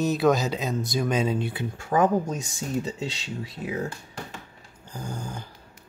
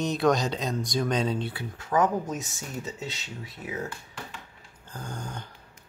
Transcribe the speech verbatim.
Let me go ahead and zoom in, and you can probably see the issue here. Uh,